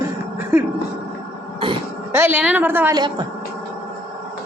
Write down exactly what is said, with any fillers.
ಏ ಏನೇನೋ ಬರ್ತಾವ ಅಲ್ಲಿ ಅಪ್ಪ